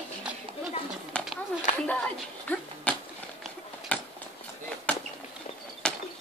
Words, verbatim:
Давай.